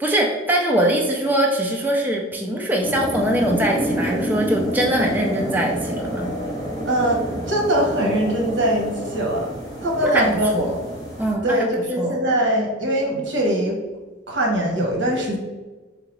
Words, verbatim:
不是，但是我的意思是说，只是说是萍水相逢的那种在一起吗？还是说就真的很认真在一起了呢？呃，真的很认真在一起了。他们两个，嗯，对，就是现在，因为距离跨年有一段时